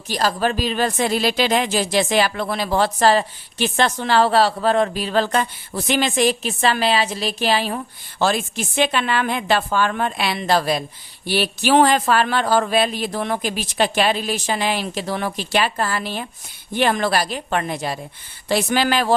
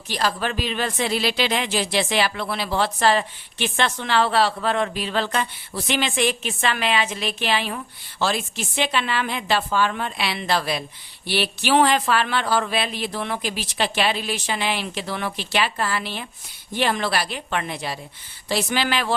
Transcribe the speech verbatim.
कि अकबर बीरबल से रिलेटेड है। जो जैसे आप लोगों ने बहुत सारा किस्सा सुना होगा अकबर और बीरबल का, उसी में से एक किस्सा मैं आज लेके आई हूँ और इस किस्से का नाम है the farmer and the well. ये क्यों है फार्मर और वेल, ये दोनों के बीच का क्या रिलेशन है, इनके दोनों की क्या कहानी है, ये हम लोग आगे पढ़ने जा रहे हैं। तो इसमें मैं